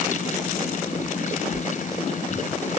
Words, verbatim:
(no speech)